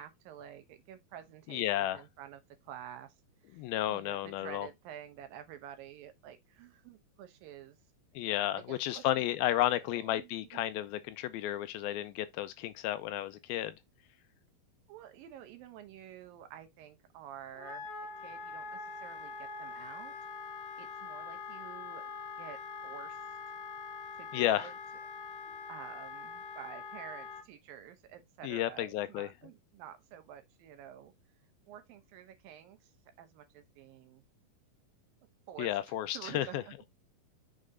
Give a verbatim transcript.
have to like give presentations yeah. in front of the class. No, no, the not at all. Thing that everybody like pushes. Yeah, like, which is funny. Ironically, might be kind of the contributor, which is I didn't get those kinks out when I was a kid. Well, you know, even when you, I think, are a kid, you don't necessarily get them out. It's more like you get forced to do yeah. it um, by parents, teachers, et cetera. Yep, exactly. Not, not so much, you know, working through the kinks as much as being forced. Yeah, forced.